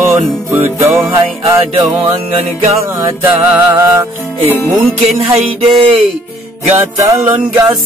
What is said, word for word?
Berdoa ada wangan gata. Eh mungkin hai deh gata lon gas.